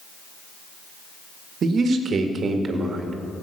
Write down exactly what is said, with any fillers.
The yeast cake came to mind.